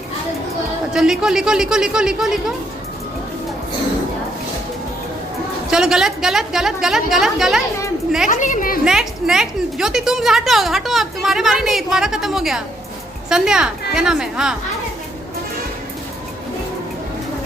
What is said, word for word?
अच्छा लिखो लिखो लिखो लिखो लिखो लिखो चलो गलत गलत गलत गलत गलत गलत नेक्स्ट नेक्स्ट नेक्स्ट ज्योति तुम हटो हटो अब तुम्हारे बारी नहीं तुम्हारा खत्म हो गया संध्या क्या नाम है हाँ